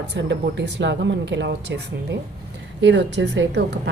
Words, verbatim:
అంటే బొటీస్ లాగా మనకి ఇలా వచ్చేసింది. ఇది వచ్చేసి అయితే ఒక